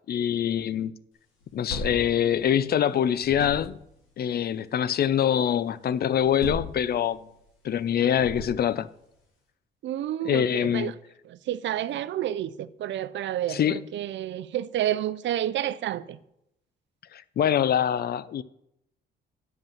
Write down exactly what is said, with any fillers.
y no sé, eh, he visto la publicidad, eh, le están haciendo bastante revuelo, pero, pero ni idea de qué se trata. Mm, ok, bueno, Eh, si sabes de algo me dices por- para ver, sí, porque se ve, mu- se ve interesante. bueno, la,